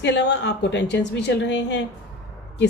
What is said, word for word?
इसके अलावा आपको टेंशन्स भी चल रहे हैं कि